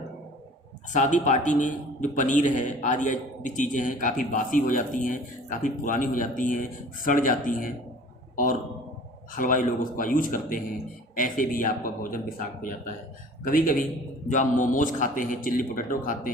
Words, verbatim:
शादी पार्टी में जो पनीर है आदि आदि चीज़ें हैं काफ़ी बासी हो जाती हैं, काफ़ी पुरानी हो जाती हैं, सड़ जाती हैं और हलवाई लोग उसका यूज करते हैं, ऐसे भी आपका भोजन विषाक्त हो जाता है। कभी कभी जो आप मोमोज खाते हैं, चिल्ली पोटैटो खाते हैं,